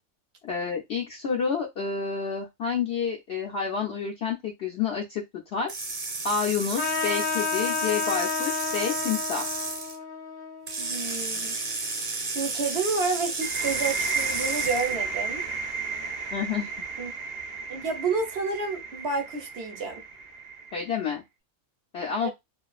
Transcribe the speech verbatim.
Eee, ilk soru, ııı, hangi, eee, hayvan uyurken tek gözünü açık tutar? A. Yunus, B. Kedi, C. Baykuş, D. Timsah. Hımm. Şimdi kedim var ve hiç gözü açık uyuduğunu görmedim. Hı hı. Hı. Ya, buna sanırım baykuş diyeceğim. Öyle mi? Eee, ama